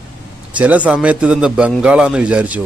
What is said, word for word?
ചില സമയത്ത് ഇതെന്താ ബംഗാളാന്ന് വിചാരിച്ചു.